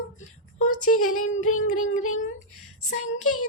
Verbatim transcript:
பூச்சிகளின் ring ring ring சங்கீத